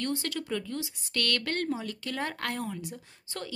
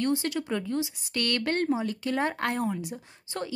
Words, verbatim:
use it to produce stable molecular ions. So